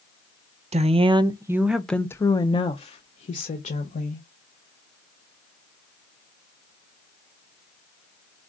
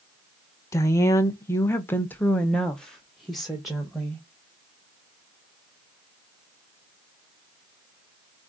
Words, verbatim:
"Diane, you have been through enough," he said gently.